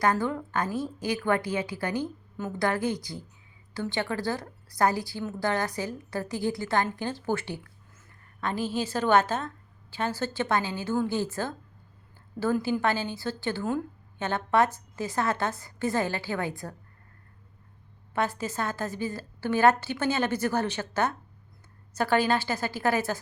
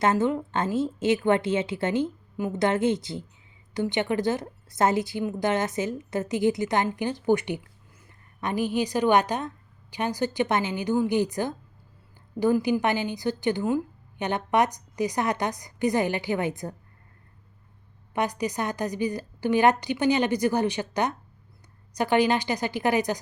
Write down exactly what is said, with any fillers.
तांदूळ आणि एक वाटी या ठिकाणी मूग डाळ घ्यायची. तुमच्याकडे जर सालीची मूग डाळ असेल तर ती घेतली तर आणखीनच पौष्टिक. आणि हे सर्व आता छान स्वच्छ पाण्याने धुवून घ्यायचं. दोन तीन पाण्याने स्वच्छ धुवून याला पाच ते सहा तास भिजायला ठेवायचं. पाच ते सहा तास भिज तुम्ही रात्री पण याला भिजू घालू शकता. सकाळी नाश्त्यासाठी करायचं